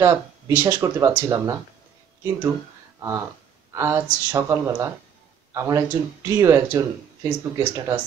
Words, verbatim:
বিশ্বাস করতে পারছিলাম না, কিন্তু আজ সকালবেলা আমার একজন প্রিয় একজন ফেসবুক স্ট্যাটাস